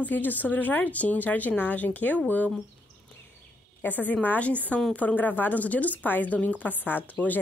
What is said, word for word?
Um vídeo sobre o jardim, jardinagem, que eu amo. Essas imagens são, foram gravadas no Dia dos Pais, domingo passado. Hoje é